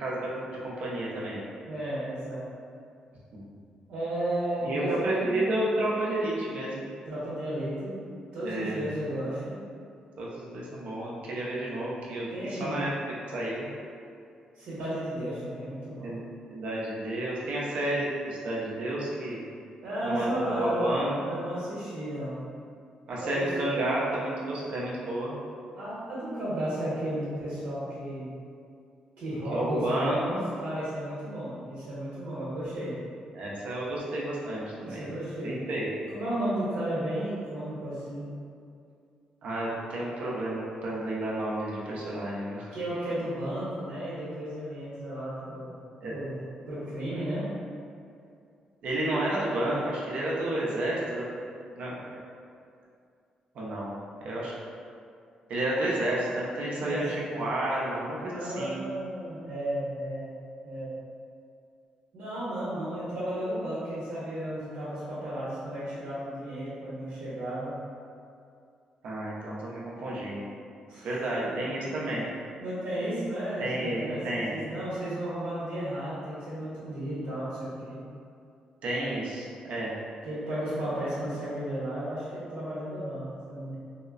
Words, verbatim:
Casa de co de companhia também. É, exato. Uhum. É, E o meu mas aí preferido é o Tropa de Elite mesmo. Tropa de Elite, todos os É, dois eu gosto. todos os dois são bons, eu queria ver de novo, que eu vi só na Tem época que saiu. Cidade de Deus também, muito bom. Ci Cidade de Deus, tem a série do Cidade de Deus que Ah, não é tão boa falaram, quanto. eu não assisti não. A É série do esse, Cangaço é muito gos é muito boa, a, a do Cangaço é aquele do pessoal que, que que rouba rouba o os banco. aviões. Cara, isso é muito bom. Isso é muito bom, eu gostei. Essa eu gostei bastante Isso eu também, bem gostei. feito. Como é o nome do cara? É bem icônico, assim. Ah, eu tenho um problema pra lembrar nomes de personagem, viu. Que é o que é do banco, né? E depois ele entra lá pro, É, pro, pro crime, né? ele não era do banco, acho que ele era do exército, não, ou não? Eu acho ele era do exército, tanto que ele Do sabia mexer com exército. arma, alguma coisa assim. Ah, era, era, era. Não, não, não. Ele trabalhou no banco, ele sabia onde estavam as papeladas, quando é que chegava o dinheiro, quando não chegava. Ah, então tô me confundindo. Verdade, tem isso também. Não tem isso, né? Tem isso, Geralmente tem. diz, não, vocês vão roubar no dia errado, tem que ser no outro dia e tal, não sei o quê. Tem isso, é. Que ele pega os papéis, consegue ler lá. Eu acho que ele trabalhou no banco também.